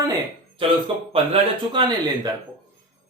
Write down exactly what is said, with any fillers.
चलो उसको पंद्रह हजार चुकाने लेनदार को,